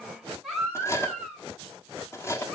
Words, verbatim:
(no speech)